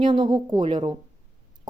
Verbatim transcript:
вогняного кольору.